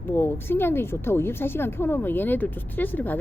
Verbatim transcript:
뭐 신경들이 좋다고 이십사 시간 켜놓으면 얘네들도 스트레스를 받을